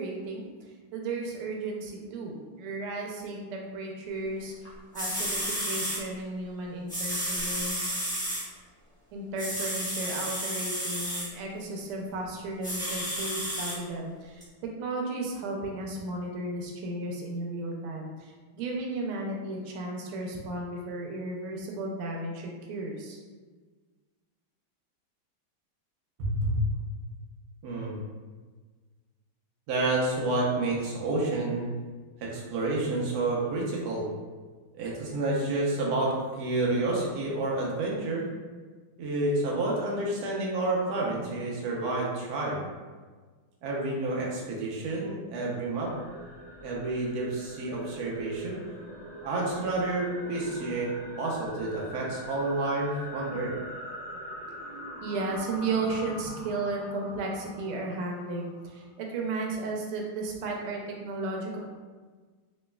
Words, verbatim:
frustrating, there's urgency too. Rising temperatures, acidification, and human interference, interference are altering ecosystem faster than we can fully study them. Technology is helping us monitor these changes in real time, giving humanity a chance to respond before irreversible damage occurs. That's what makes ocean exploration so critical. It is not just about curiosity or adventure, it's about understanding our planet to survive, thrive. Every new expedition, every map, every deep sea observation adds another piece to a puzzle that affects all life on Earth. Yes, and the ocean's scale and complexity are humbling. It reminds us that despite our technological